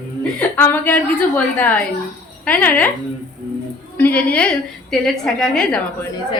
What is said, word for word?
আমাকে আর কিছু বলতে হয়নি, তাই না রে? নিজে নিজে তেলের ছ্যাঁকা খেয়ে জামা পরে নিয়েছে।